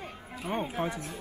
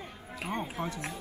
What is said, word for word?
哦，花钱。